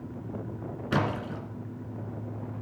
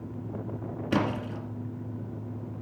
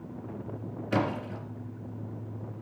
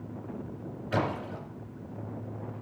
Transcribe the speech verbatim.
(no speech)